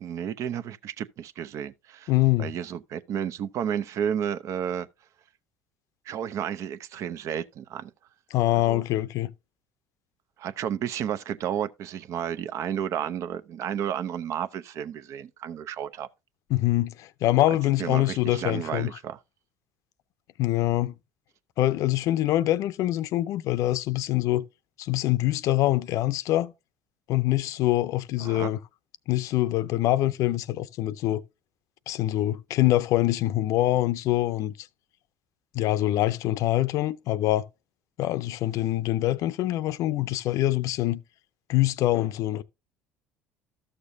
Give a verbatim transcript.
Ne, den habe ich bestimmt nicht gesehen. Weil Mhm. hier so Batman, Superman-Filme, äh, schaue ich mir eigentlich extrem selten an. Ah, Also okay, okay. hat schon 'n bisschen was gedauert, bis ich mal die eine oder andere den einen oder anderen Marvel-Film gesehen angeschaut habe Mhm. Ja, Marvel als bin es ich mir auch mal nicht so der richtig Fan von. langweilig war. Ja. Weil also, ich finde, die neuen Batman-Filme sind schon gut, weil da ist so bisschen so so bisschen düsterer und ernster und nicht so auf diese Aha. nicht so weil bei Marvel-Filmen ist halt oft so mit so bisschen so kinderfreundlichem Humor und so und, ja, so leichte Unterhaltung. Aber ja, also, ich fand den den Batman-Film, der war schon gut. Das war eher so bisschen düster und so 'ne